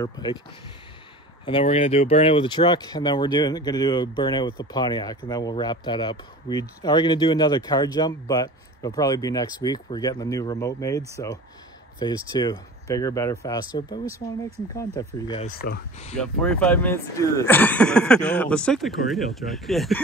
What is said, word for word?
dirt bike. And then we're going to do a burnout with the truck, and then we're doing going to do a burnout with the Pontiac, and then we'll wrap that up. We are going to do another car jump, but it'll probably be next week. We're getting the new remote made, so phase two. Bigger, better, faster, but we just want to make some content for you guys. So you got forty-five minutes to do this. Let's go. Let's take the Corriedale truck. Yeah.